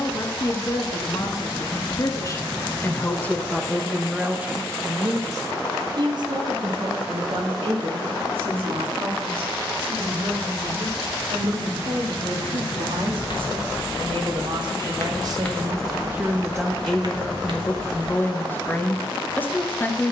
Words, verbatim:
That's the example the market becomes British and healthcare got everywhere else in ten weeks. He installed the control for the one able since he was practiced seeing millions a week and looking forward to their fruitful eyes enable the master to write a sermon, hearing the dumb aid of from the book and going with the brain. That's what frankly